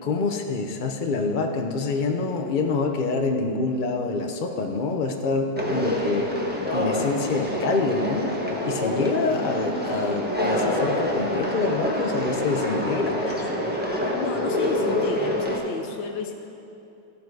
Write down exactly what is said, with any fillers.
¿Cómo se deshace la albahaca? Entonces ya no ya no va a quedar en ningún lado de la sopa, ¿no? Va a estar como que con esencia de caldo, ¿no? Y se llega a a deshacer por completo la albahaca, o sea, ya se desintegra. No, no se desintegra, o sea, se disuelve